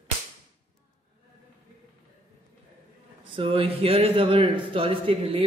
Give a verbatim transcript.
So here is our solid state relay.